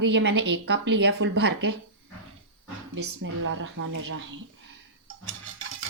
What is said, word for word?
ये मैंने एक कप लिया फुल भर के। बिस्मिल्लाहिर्रहमानिर्रहीम।